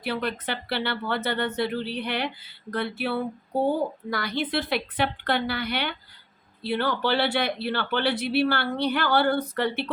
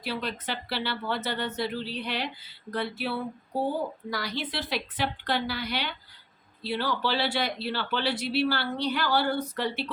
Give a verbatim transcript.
गलतियों को एक्सेप्ट करना बहुत ज़्यादा ज़रूरी है। गलतियों को ना ही सिर्फ एक्सेप्ट करना है, you know apologise you know apology भी मांगनी है और उस गलती को